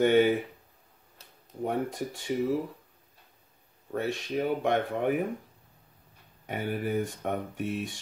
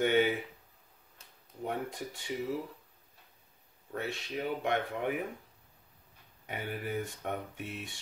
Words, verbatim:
say one to two ratio by volume, and it is of the